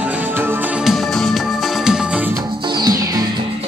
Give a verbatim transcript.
(no speech)